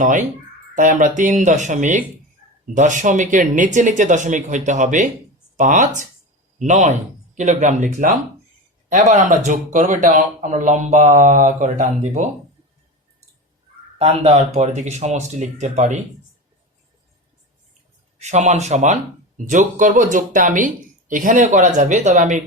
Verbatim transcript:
নয়, তাই আমরা তিন দশমিক দশমিকের নিচে নিচে দশমিক হইতে হবে পাঁচ নয় কিলোগ্রাম লিখলাম। এবার আমরা যোগ করবো, এটা আমরা লম্বা করে টান দিব, টান দেওয়ার পর এদিকে সমষ্টি লিখতে পারি সমান সমান যোগ করব। যোগটা আমি এখানেও করা যাবে, তবে আমি